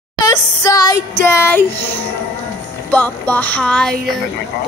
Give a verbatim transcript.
Side day, Papa hide.